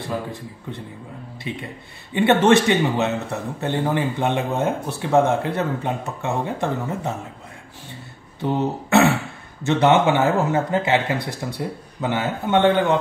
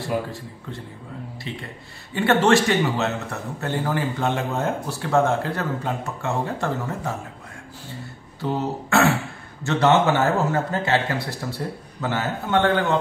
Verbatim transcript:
कुछ नहीं कुछ नहीं हुआ, ठीक है। इनका दो स्टेज में हुआ है, मैं बता दूं। पहले इन्होंने इम्प्लांट लगवाया, उसके बाद आकर जब इम्प्लांट पक्का हो गया तब इन्होंने दांत लगवाया। तो जो दांत बनाए वो हमने अपने कैड कैम सिस्टम से बनाए। हम अलग अलग